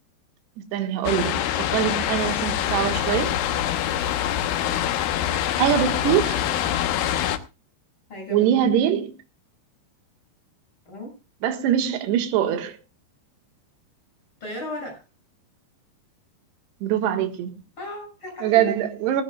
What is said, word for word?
استني هقول لك، فكري في حاجه مثلا صعبه شويه. حاجه بتطير حاجة وليها بتطير. ديل اه بس مش مش طائر. طيارة ورق. برافو عليكي اه كانت حاجة بجد، برافو